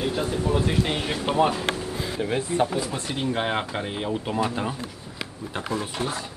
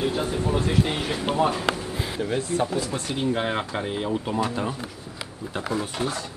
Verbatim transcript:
Aici se folosește injectomat. Te vezi? S-a pus pe siringa aia care e automată. Uite acolo sus.